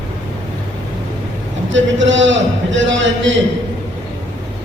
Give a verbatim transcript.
आमचे मित्र विजयराव यांनी